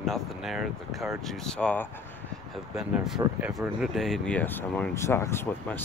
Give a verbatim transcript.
Nothing there. The cards you saw have been there forever and a day. And yes, I'm wearing socks with my